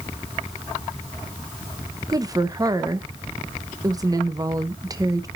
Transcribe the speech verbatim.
Good for her. It was an involuntary